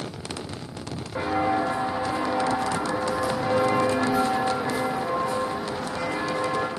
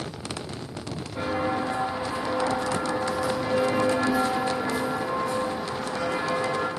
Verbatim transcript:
(no speech)